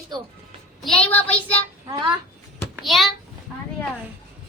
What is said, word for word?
તો લે આવ્યા પૈસા? હા. ક્યાં? અરે યાર